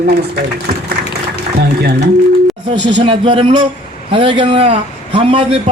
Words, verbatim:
నమస్కారం. Thank you అన్న. Association ఆధ్వర్యంలో అదేవిధంగా హమ్ ఆద్మీ